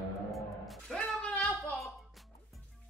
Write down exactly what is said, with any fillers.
Clean up an alpha!